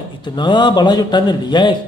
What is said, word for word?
इतना बड़ा जो टर्न लिया है